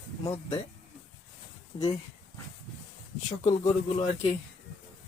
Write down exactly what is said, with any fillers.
মধ্যে যে সকল গরুগুলো আর কি